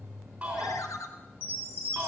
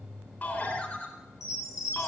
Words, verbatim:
(no speech)